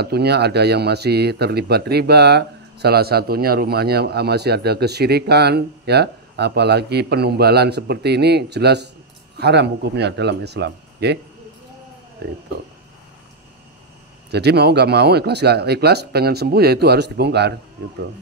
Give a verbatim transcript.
Satunya ada yang masih terlibat riba, salah satunya rumahnya masih ada kesyirikan, ya, apalagi penumbalan seperti ini jelas haram hukumnya dalam Islam, oke? Itu. Jadi mau nggak mau ikhlas ikhlas pengen sembuh ya itu harus dibongkar, gitu.